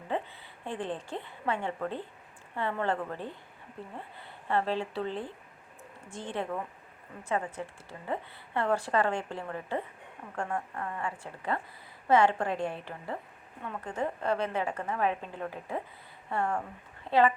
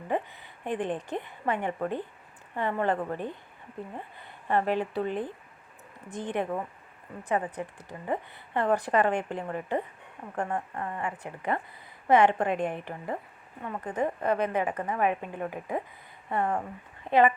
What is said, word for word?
ഇതിലേക്ക് മഞ്ഞൾപ്പൊടി, മുളക് പൊടി, പിന്നെ വെളുത്തുള്ളി, ജീരകവും ചതച്ചെടുത്തിട്ടുണ്ട്. കുറച്ച് കറിവേപ്പിലയും കൂടി ഇട്ട് നമുക്കൊന്ന് അരച്ചെടുക്കാം. അപ്പോൾ അരപ്പ് റെഡി ആയിട്ടുണ്ട്. നമുക്കിത് വെന്ത് കിടക്കുന്ന വാഴപ്പിണ്ടിലോട്ടിട്ട് ഇള